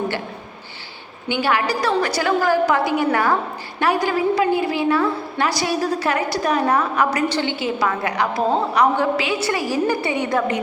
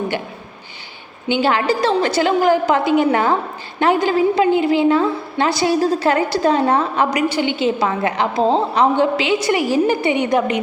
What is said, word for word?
நீங்கள் அடுத்தவங்க சிலவங்களை பார்த்தீங்கன்னா, நான் இதில் வின் பண்ணிடுவேனா, நான் செய்தது கரெக்டு தானா அப்படின்னு சொல்லி கேட்பாங்க. அப்போது அவங்க பேச்சில் என்ன தெரியுது அப்படின்னு